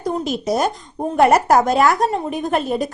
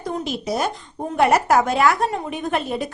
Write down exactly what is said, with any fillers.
தூண்டிட்டு உங்களை தவறாக முடிவுகள் எடுக்க